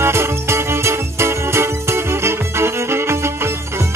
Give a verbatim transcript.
(no speech)